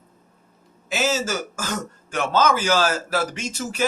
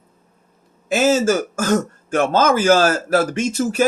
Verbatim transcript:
and the the Omarion, no, the B two K